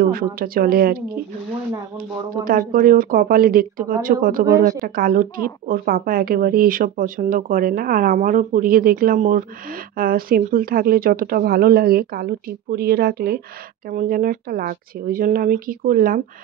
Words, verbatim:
ওষুধটা চলে আর কি। তো তারপরে ওর কপালে দেখতে পাচ্ছ কত বড় একটা কালো টিপ। ওর পাপা একেবারেই এসব পছন্দ করে না। আর আমারও পরিয়ে দেখলাম ওর সিম্পল থাকলে যতটা ভালো লাগে, কালো টিপ পরিয়ে রাখলে কেমন যেন একটা লাগছে। ওই জন্য আমি কি করলাম,